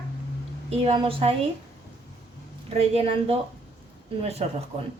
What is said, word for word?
y vamos a ir rellenando nuestro roscón.